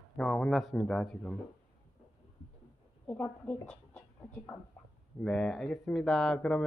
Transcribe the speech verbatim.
어, 혼났습니다, 지금. 얘가 불이 칙칙 붙일 겁니다. 네, 알겠습니다. 그러면